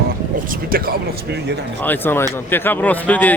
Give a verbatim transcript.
åtuz bir dekabr otuz bir yeganə. Aysan aysan. Dekabr otuz bir deyir